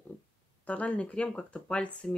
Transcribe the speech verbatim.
тональный крем как-то пальцами